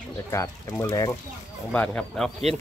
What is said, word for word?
บรรยากาศมื้อแลงของบ้านครับเอากิน